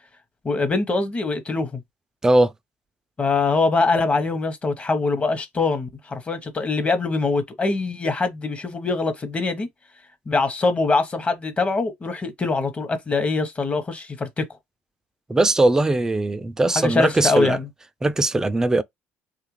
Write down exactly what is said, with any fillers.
وبنته قصدي، ويقتلوهم. اه. فهو بقى قلب عليهم يا اسطى، وتحول وبقى شيطان، حرفيا شيطان، اللي بيقابله بيموته، اي حد بيشوفه بيغلط في الدنيا دي بيعصبه، وبيعصب حد تبعه يروح يقتله على طول قتله ايه يا اسطى، اللي هو يخش يفرتكه. بس والله انت حاجه اصلا مركز شرسه في قوي الأ... يعني. مركز في الاجنبي.